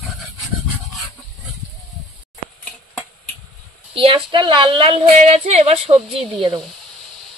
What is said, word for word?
পেঁয়াজটা লাল লাল হয়ে গেছে, এবার সবজি দিয়ে দেবো।